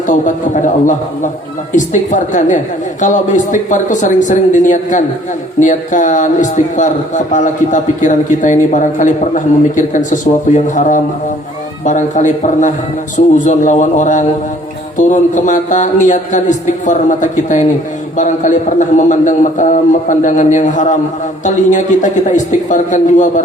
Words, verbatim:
taubat kepada Allah, istighfarkan ya. Kalau beristighfar itu sering-sering diniatkan, niatkan istighfar. Kepala kita, pikiran kita ini barangkali pernah memikirkan sesuatu yang haram, barangkali pernah suuzon lawan orang. Turun ke mata, niatkan istighfar mata kita ini. Barangkali pernah memandang maka pandangan yang haram, telinga kita kita istighfarkan juga.